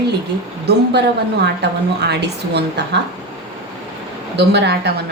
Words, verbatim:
ಮಕ್ಕಳಿಗೆ ದೊಂಬರವನ್ನು ಆಟವನ್ನು ಆಡಿಸುವಂತಹ ದೊಂಬರ ಆಟವನ್ನು